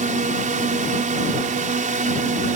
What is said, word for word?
(no speech)